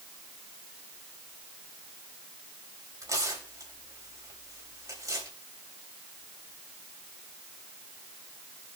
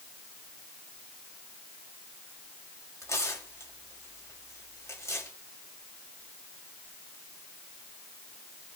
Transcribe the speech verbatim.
(no speech)